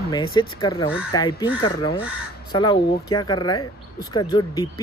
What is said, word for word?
message कर रहा हूँ, टाइपिंग कर रहा हूँ, साला वो क्या कर रहा है, उसका जो डीपी